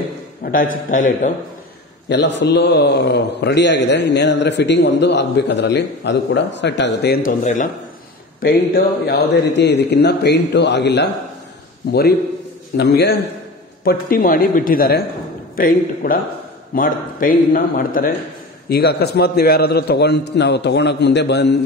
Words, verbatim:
Attach toilet ಎಲ್ಲ full ready ಆಗಿದೆ. ಇನ್ನೇನಂದ್ರೆ fitting ಒಂದು ಆಗ್ಬೇಕು ಅದರಲ್ಲಿ, ಅದು ಕೂಡ ಸೆಟ್ ಆಗುತ್ತೆ, ಏನು ತೊಂದರೆ ಇಲ್ಲ. ಪೇಂಟ್ ಯಾವುದೇ ರೀತಿ ಇದಕ್ಕಿನ್ನ ಪೇಂಟು ಆಗಿಲ್ಲ, ಬರೀ ನಮಗೆ ಪಟ್ಟಿ ಮಾಡಿ ಬಿಟ್ಟಿದ್ದಾರೆ. ಪೇಂಟ್ ಕೂಡ ಮಾಡ್ ಪೇಂಟ್ನ ಮಾಡ್ತಾರೆ. ಈಗ ಅಕಸ್ಮಾತ್ ನೀವು ಯಾರಾದರೂ ತಗೊಂಡು ನಾವು ತಗೊಳಕ್ ಮುಂದೆ ಬಂದ್